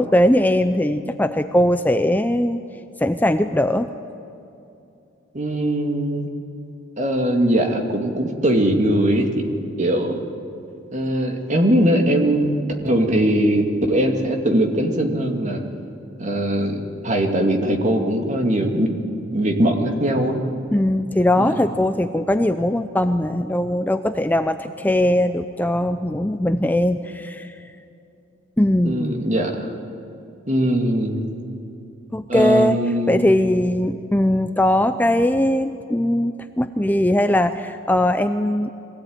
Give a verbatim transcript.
quốc tế như em thì chắc là thầy cô sẽ sẵn sàng giúp đỡ. Ừm, ờ, dạ cũng cũng tùy người ấy chị, kiểu ờ, em không biết nữa. Em thường thì tụi em sẽ tự lực cánh sinh hơn là ờ, thầy, tại vì thầy cô cũng có nhiều việc bận khác nhau á. Ừ, thì đó thầy Dạ. cô thì cũng có nhiều mối quan tâm mà đâu đâu có thể nào mà take care được cho mỗi một mình em. Ừ, Ừm, dạ. Ừm, ok. Vậy ờm, thì ừ, có cái ừ, thắc mắc gì hay là ờ, em